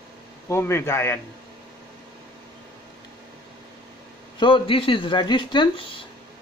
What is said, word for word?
omega n. So this is resistance